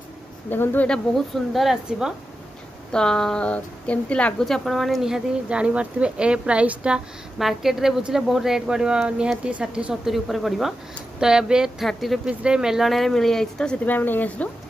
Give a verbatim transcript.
देखंतु एटा बहुत सुंदर आसीबो तो केमती लागुच आपण माने निहाती जानि पारथिबे ए प्राइसटा मार्केट रे बुझिले बहुत रेट पड़िबो निहाती साठ सत्तर ऊपर पड़िबो तो एबे तीस रुपीस रे मेलण रे मिल जाई तो सेति हम नै आसलु